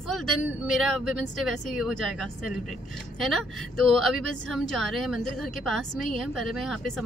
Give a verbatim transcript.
Full दिन मेरा women's day वैसे ही हो जाएगा सेलिब्रेट, है ना। तो अभी बस हम जा रहे हैं मंदिर, घर के पास में ही है। पहले मैं यहाँ पे